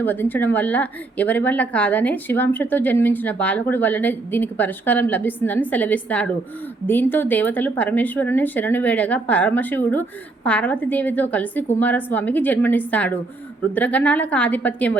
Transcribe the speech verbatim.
వధించడం వల్ల ఎవరి వల్ల కాదనే శివాంశతో జన్మించిన బాలకుడి వల్లనే దీనికి పరిష్కారం లభిస్తుందని సెలవిస్తాడు. దీంతో దేవతలు పరమేశ్వరుని శరణు వేడగా పరమశివుడు పార్వతీదేవితో కలిసి కుమారస్వామికి జన్మనిస్తాడు. రుద్రగణాలకు ఆధిపత్యం